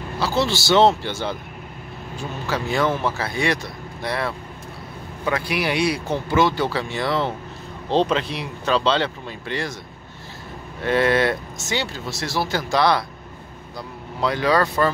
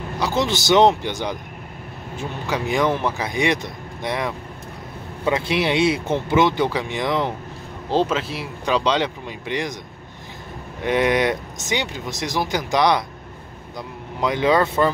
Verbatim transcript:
A condução, pesada, de um caminhão, uma carreta, né? Para quem aí comprou o teu caminhão ou para quem trabalha para uma empresa, é, sempre vocês vão tentar da melhor forma